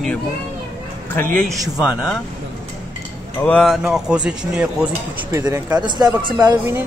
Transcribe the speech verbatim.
bu قلیه شوانه و نوع قوزی چنیه قوزی توچی پیدرین کرد. اسلام بکسیم ببینین.